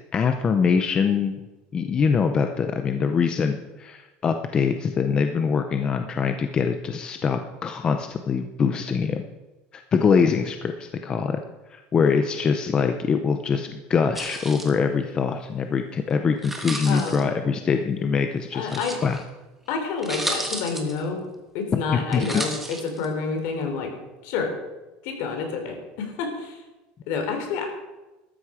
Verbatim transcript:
affirmation, you know about the, I mean, the recent updates, and they've been working on trying to get it to stop constantly boosting you. The glazing scripts, they call it, where it's just like, it will just gush over every thought and every every conclusion you draw, every statement you make is just like, wow. I, I kind of like that because I know it's not, I know it's a programming thing. I'm like, sure, keep going, it's okay. Though, actually, I,